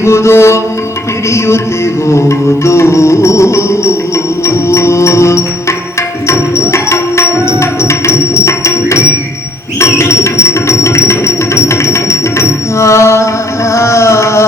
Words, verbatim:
ತೆಗುವುದು ಪಿಡಿಯು ತೆಗುವುದು